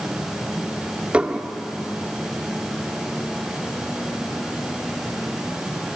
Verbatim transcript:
(no speech)